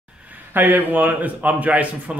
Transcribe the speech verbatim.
Hey everyone, I'm Jason from